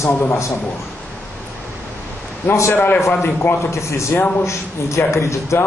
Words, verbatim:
do nosso amor. Não será levado em conta o que fizemos, em que acreditamos,